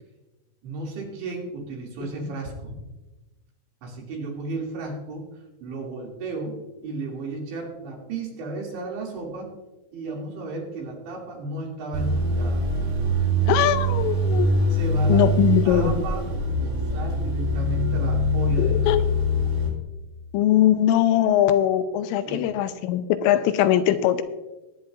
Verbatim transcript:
No sé quién utilizó ese frasco. Así que yo cogí el frasco, lo volteo y le voy a echar la pizca de esa a la sopa y vamos a ver que la tapa no estaba ensuciada. ¡Ah! Se va no, la tapa con sal directamente a la olla de la... No, o sea que le vaciaste prácticamente el pote.